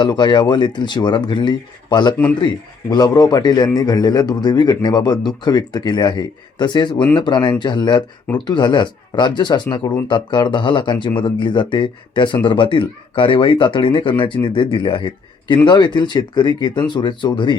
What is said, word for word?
तालुका यावल येथील शिवारात घडली. पालकमंत्री गुलाबराव पाटील यांनी घडलेल्या दुर्दैवी घटनेबाबत दुःख व्यक्त केले आहे. तसेच वन्य प्राण्यांच्या हल्ल्यात मृत्यू झाल्यास राज्य शासनाकडून तात्काळ दहा लाखांची मदत दिली जाते, त्या संदर्भातील कार्यवाही तातडीने करण्याचे निर्देश दिले आहेत. किनगाव येथील शेतकरी केतन सुरेश चौधरी